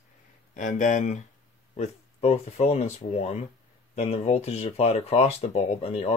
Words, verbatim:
And then with both the filaments warm, then the voltage is applied across the bulb and the